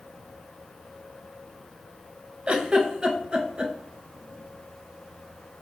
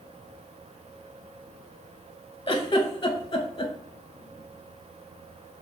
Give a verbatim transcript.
(no speech)